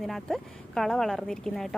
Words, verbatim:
ഇതിനകത്ത് കള വളർന്നിരിക്കുന്നത് കേട്ടോ.